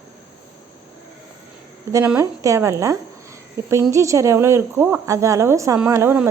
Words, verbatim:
இதை நம்ம தேவையில்லை. இப்போ இஞ்சி சரி எவ்வளோ இருக்கோ அது அளவு சம அளவு நம்ம